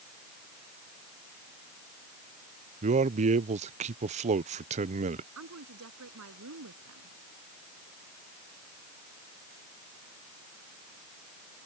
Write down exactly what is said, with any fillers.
You ought to be able to keep afloat for ten minutes. I'm going to decorate my room with them.